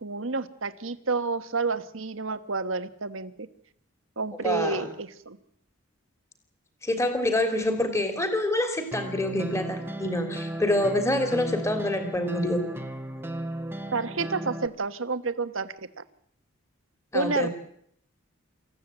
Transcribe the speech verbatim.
como unos taquitos o algo así, no me acuerdo honestamente. Opa. Compré eso. Sí, estaba complicado el free shop porque. Ah, no, igual aceptan, creo que plata argentina. Pero pensaba que solo aceptaban dólares por algún motivo. Tarjetas aceptan, yo compré con tarjeta. Ah, ok. Una